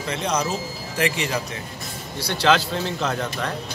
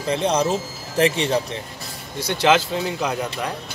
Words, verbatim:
पहले आरोप तय किए जाते हैं, जिसे चार्ज फ्रेमिंग कहा जाता है।